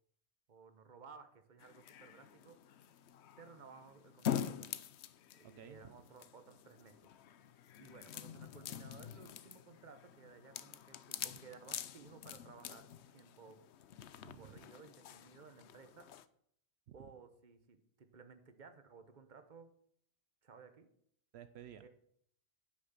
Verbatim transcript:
o no robabas, que eso es algo súper drástico, te renovaban el contrato. Okay. Eran otros, otros tres meses. Y bueno, cuando se me culminaba el último contrato, queda ya como que o quedaba fijo para trabajar tiempo corrido, indefinido en la empresa, o si, si simplemente ya se acabó tu contrato, chao de aquí. Te despedían. Eh,